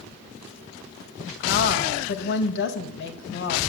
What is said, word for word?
Ah, but one doesn't make laws.